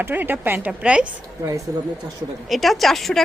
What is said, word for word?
এটা প্যান্টটা price price হলো আপনার চারশো টাকা। এটা চারশো টাকা